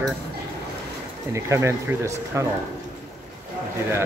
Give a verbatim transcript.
and you come in through this tunnel. You do that.